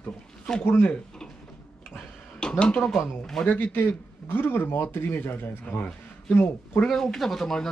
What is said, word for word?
そう、これね、なんとなくあの丸焼きってぐるぐる回ってるイメージあるじゃないですか、はい、でもこれが大きな塊になって